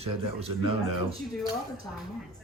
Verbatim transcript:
said that was a no-no. That's what you do all the time.